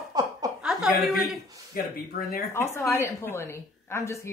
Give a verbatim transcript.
I thought we were. You got a beeper in there? Also, I didn't pull any. I'm just here.